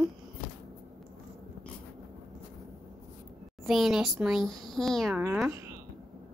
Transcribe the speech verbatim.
Vanished my hair.